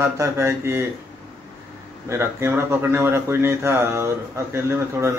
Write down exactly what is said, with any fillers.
आता है कि मेरा कैमरा पकड़ने वाला कोई नहीं था और अकेले में थोड़ा